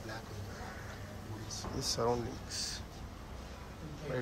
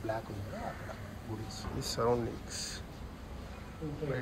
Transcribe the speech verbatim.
black ఉంది surroundings